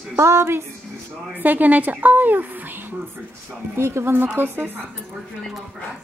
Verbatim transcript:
Bobby, say goodnight to all your friends. Do you give them the closest?